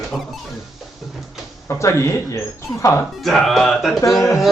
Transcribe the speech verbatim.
갑자기 예, 충판. 자, 따뜻.